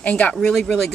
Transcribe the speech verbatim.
and got really, really good.